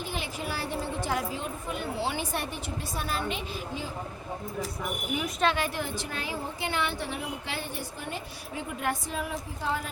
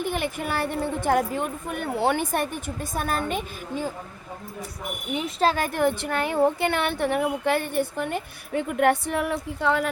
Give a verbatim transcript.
Collection అయితే మీకు చాలా బ్యూటిఫుల్ మోనీస్ అయితే చూపిస్తానండి. న్యూ న్యూ స్టాక్ అయితే వచ్చినాయి. ఓకేనా అని తొందరగా బుక్ అయితే చేసుకోండి. మీకు డ్రెస్లలోకి కావాలంటే